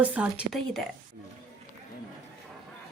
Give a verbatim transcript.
ಸಾಧ್ಯತೆ ಇದೆ.